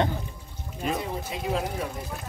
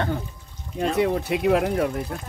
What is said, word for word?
यहाँ चाहिँ ठेकीबाट पनि झर्दैछ।